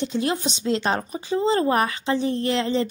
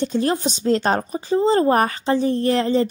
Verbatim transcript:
داك اليوم في السبيطار. قلت له ارواح. قال لي على